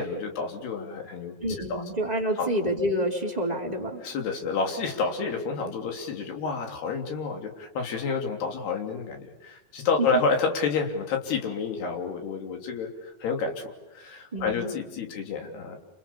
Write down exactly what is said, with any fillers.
就导师就很很牛逼，其实导师嗯，就按照自己的这个需求来，对吧？是的是的，老师也导师也就逢场作作戏，就觉得，哇，好认真哦，就让学生有种导师好认真的感觉。其实到头来后来他推荐什么，他自己都没印象，我我我这个很有感触。反正就自己自己推荐，啊。